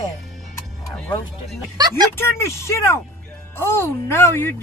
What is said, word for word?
I roasted. You turn this shit on. Oh no, you